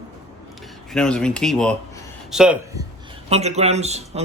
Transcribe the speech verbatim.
She knows everything quinoa. So, one hundred grams.